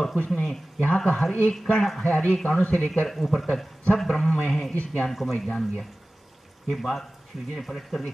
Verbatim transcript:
और कुछ नहीं। यहाँ का हर एक कण, हर एक अणु से लेकर ऊपर तक सब ब्रह्म में है। इस ज्ञान को मैं जान गया। ये बात शिव जी ने पलट कर देखी।